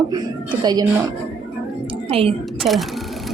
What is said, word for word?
তো তাই জন্য এই চলো